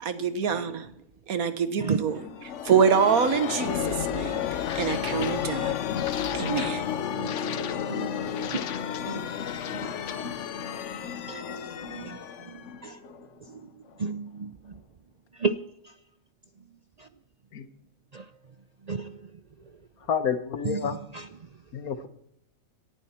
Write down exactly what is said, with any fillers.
I give you honor, and I give you glory. For it all in Jesus' name, and I count it done. Amen. Hallelujah. Beautiful.